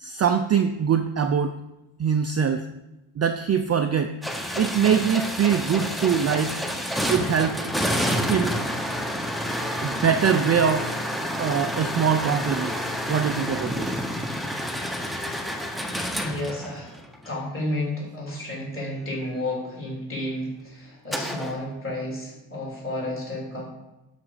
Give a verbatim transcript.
something good about himself that he forget. It made me feel good to like it helped in better way of uh, a small compliment. What do you think about Yes, uh, compliment uh, strengthen teamwork in team. A small prize or for a step